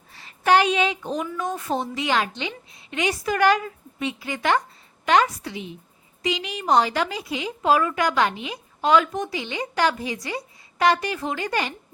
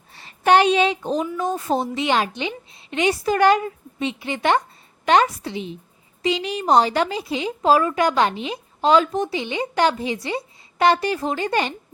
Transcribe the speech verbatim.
তাই এক অন্য ফন্দি আঁটলেন রেস্তোরাঁর বিক্রেতা তার স্ত্রী। তিনি ময়দা মেখে পরোটা বানিয়ে অল্প তেলে তা ভেজে তাতে ভরে দেন